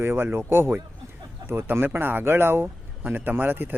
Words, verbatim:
એવા લોકો હોય તો તમે પણ આગળ આવો અને તમારાથી